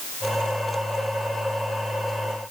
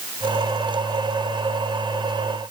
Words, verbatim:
(no speech)